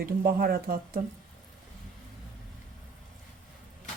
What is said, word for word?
Baharat attım.